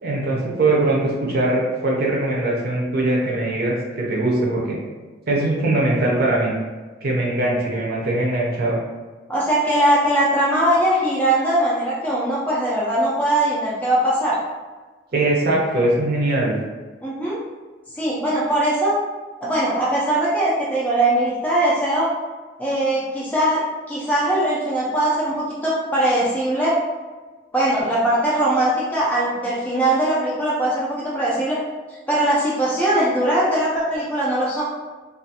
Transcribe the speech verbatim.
Entonces puedo de pronto escuchar cualquier recomendación tuya que me digas que te guste, porque eso es fundamental para mí, que me enganche, que me mantenga enganchado. O sea, que la, que la trama vaya girando de manera que uno pues de verdad no pueda adivinar qué va a pasar. Exacto, eso es genial. Ujú. Sí, bueno, por eso, bueno, a pesar de que, que te digo, la de mi lista de deseos, eh, quizás, quizás el, el final pueda ser un poquito predecible. Bueno, la parte romántica al, del final de la película puede ser un poquito predecible, pero las situaciones durante la película no lo son.